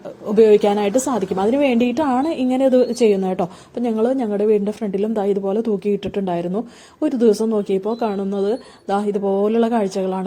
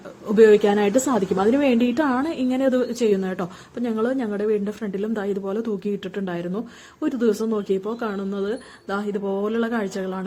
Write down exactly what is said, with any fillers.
ഉപയോഗിക്കാനായിട്ട് സാധിക്കും. അതിന് വേണ്ടിയിട്ടാണ് ഇങ്ങനെ ഇത് ചെയ്യുന്നത് കേട്ടോ. അപ്പം ഞങ്ങൾ ഞങ്ങളുടെ വീടിൻ്റെ ഫ്രണ്ടിലും ദാ ഇതുപോലെ തൂക്കിയിട്ടിട്ടുണ്ടായിരുന്നു. ഒരു ദിവസം നോക്കിയപ്പോൾ കാണുന്നത് ദാ ഇതുപോലുള്ള കാഴ്ചകളാണ്.